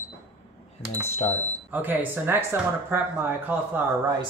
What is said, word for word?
and then start. Okay, so next I want to prep my cauliflower rice.